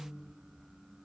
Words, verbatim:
(no speech)